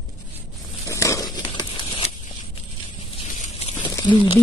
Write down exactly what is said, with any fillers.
bì bì